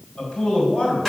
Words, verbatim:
a pool of water.